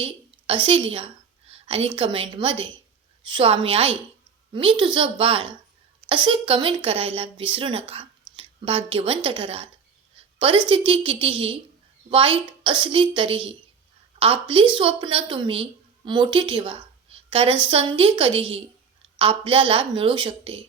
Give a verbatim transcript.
असे लिहा आणि कमेंटमध्ये स्वामी आई मी तुझं बाळ असे कमेंट करायला विसरू नका. भाग्यवंत ठराल. परिस्थिती कितीही वाईट असली तरीही आपली स्वप्न तुम्ही मोठी ठेवा, कारण संधी कधीही आपल्याला मिळू शकते.